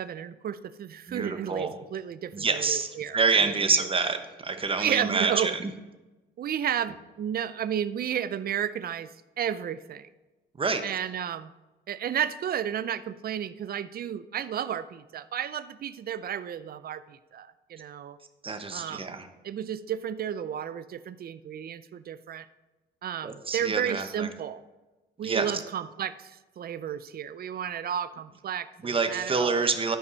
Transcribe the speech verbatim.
And of course, the f food in Italy is Beautiful. completely different than it is Yes, here. very I envious of mean, that. I could we only have no imagine. we have no I mean, we have Americanized everything, Right. and, um, a and that's good, and I'm not complaining 'cause I do I love our pizza, but I love the pizza there, but I really love our pizza, you know? That is Um, yeah. it was just different there, the water was different, the ingredients were different. Um, That's they're the other very aspect. simple. We love Yes. complex flavors here. We want it all complex We and like add it all fillers, we li